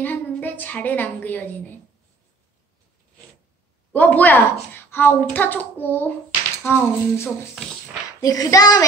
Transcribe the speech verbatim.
하는데 잘은 안 그려지네. 와 뭐야? 아 오타 쳤고 아 무섭어. 네, 그 다음에